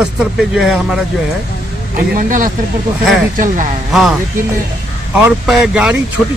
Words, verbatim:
स्तर पे जो है हमारा जो है मंडल स्तर पर तो सर अभी चल रहा है, हाँ, लेकिन और गाड़ी छोटी